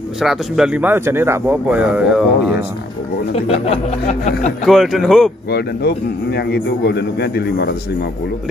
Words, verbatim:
seratus sembilan puluh lima jane ra apa-apa ya. Oh yes, apa-apa nanti kan. Golden Hope. Golden Hope yang itu Golden Hope-nya di lima ratus lima puluh.